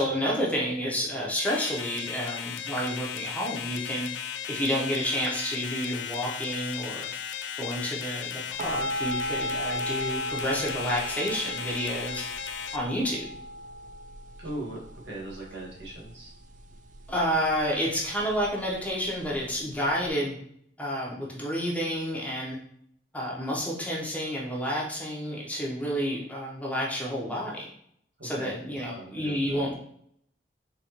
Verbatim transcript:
So another thing is uh, stress relief um, while you're working at home. You can, if you don't get a chance to do your walking or go into the, the park, you could uh, do progressive relaxation videos on YouTube. Ooh, okay, those like meditations. Uh, it's kind of like a meditation, but it's guided uh, with breathing and uh, muscle tensing and relaxing to really uh, relax your whole body, so Okay, that you know you, you won't